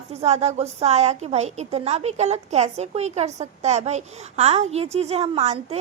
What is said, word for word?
काफ़ी ज़्यादा गुस्सा आया कि भाई इतना भी गलत कैसे कोई कर सकता है भाई। हाँ, ये चीज़ें हम मानते हैं